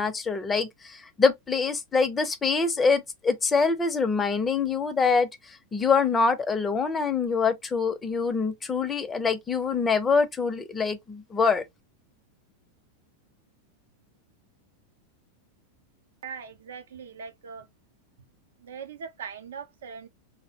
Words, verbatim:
natural, like the place, like the space it's itself is reminding you that you are not alone, and you are true, you n- truly, like you never truly like were. Yeah, exactly. Like uh, there is a kind of serenity